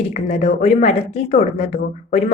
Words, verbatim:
ഇരിക്കുന്നതോ ഒരു മരത്തിൽ തൊടുന്നതോ ഒരു